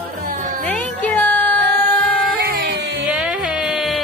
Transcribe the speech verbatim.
Thank you!